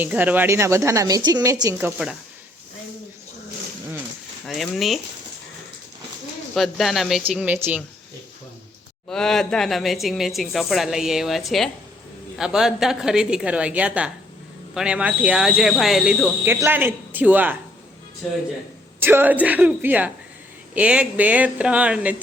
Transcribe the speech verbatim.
ઘરવાળીના બધાના matching matching કપડા એમની બધાના મેચિંગ મેચિંગ બધાના મેચિંગ મેચિંગ કપડા લઈ આવ્યા છે. આ બધા ખરીદી કરવા ગયા હતા પણ એમાંથી આ અજયભાઈએ લીધું. કેટલાની થયું આ? છ હજાર છ હજાર રૂપિયા. એક બે ત્રણ ને